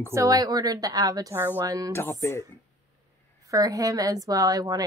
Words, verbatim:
Cool. So I ordered the Avatar ones. Stop it. For him as well. I wanted